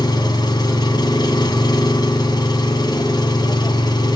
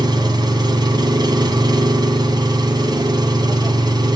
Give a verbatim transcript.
(no speech)